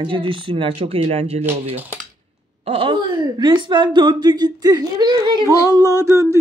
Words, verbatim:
Bence düşsünler, çok eğlenceli oluyor. Aa, resmen döndü gitti. Vallahi döndü.